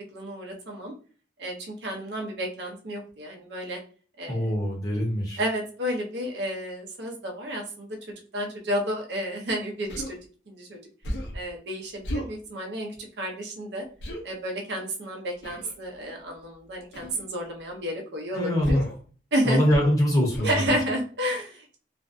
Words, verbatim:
kırıklığına uğratamam. Eee, çünkü kendimden bir beklentim yok diye. Hani, böyle, eee O! Derinmiş. Evet, böyle bir, eee, söz de var. Aslında çocuktan çocuğa da, eee, hani, birinci çocuk, ikinci çocuk, eee, değişebilir. Büyük ihtimalle en küçük kardeşin de, eee, böyle, kendisinden beklentisi, eee, anlamında, hani, kendisini zorlamayan bir yere koyuyor Hay olabilir. Allah! Allah yardımcımız olsun o zaman.